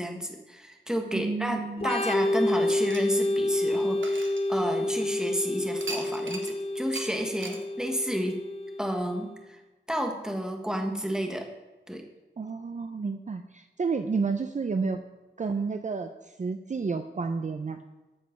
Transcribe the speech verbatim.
这样子，就给让大家更好的去认识彼此，然后呃去学习一些佛法这样子，就学一些类似于呃道德观之类的，对。哦，明白。这里你们就是有没有跟那个慈济有关联啊？